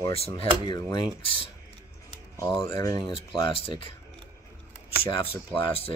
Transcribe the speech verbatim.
or some heavier links. All everything is plastic. Shafts are plastic.